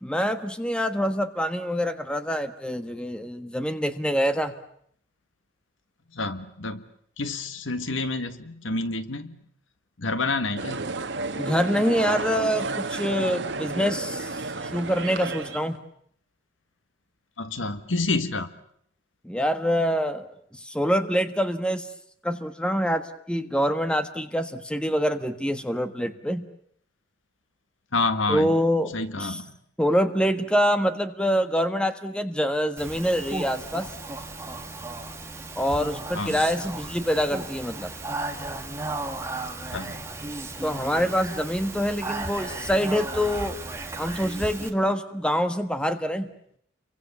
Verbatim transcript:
मैं कुछ नहीं यार, थोड़ा सा प्लानिंग वगैरह कर रहा था, एक जगह जमीन देखने गया था। अच्छा, मतलब किस सिलसिले में, जैसे जमीन देखने, घर बनाना है क्या? घर नहीं यार, कुछ बिजनेस शुरू करने का सोच रहा हूँ। अच्छा, किस चीज का? यार सोलर प्लेट का बिजनेस का सोच रहा हूँ। आज की गवर्नमेंट आजकल क्या सब्सिडी वगैरह देती है सोलर प्लेट पे। हाँ हाँ, तो सही कहा। सोलर प्लेट का मतलब गवर्नमेंट आजकल क्या ज- जमीनें ले रही है आसपास, और उस पर हाँ किराए से बिजली पैदा करती है मतलब। हाँ। तो हमारे पास जमीन तो है, लेकिन वो इस साइड है, तो हम सोच रहे हैं कि थोड़ा उसको गांव से बाहर करें।